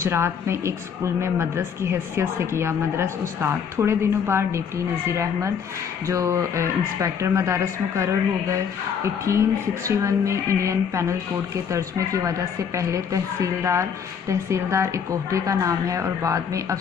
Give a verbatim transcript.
गुजरात में एक स्कूल में मदरस की हैसियत से किया, मदरस उस्ताद। थोड़े दिनों बाद डिप्टी नज़ीर अहमद जो इंस्पेक्टर मदारस मुकर्रर हो गए। अठारह सौ इकसठ में इंडियन पैनल कोड के तर्जमे की वजह से पहले तहसीलदार तहसीलदार एक ओहदे का नाम है और बाद में